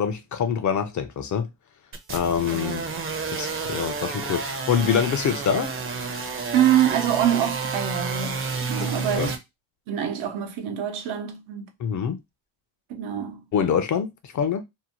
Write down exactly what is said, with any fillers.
glaube ich, kaum drüber nachdenkt, weißt du? Ähm, das ja, war schon cool. Und wie lange bist du jetzt da? Also on off drei Jahre. Aber Was? ich bin eigentlich auch immer viel in Deutschland. Und Mhm. genau. Wo in Deutschland, wenn ich fragen darf?